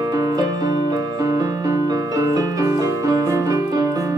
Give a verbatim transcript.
(no speech)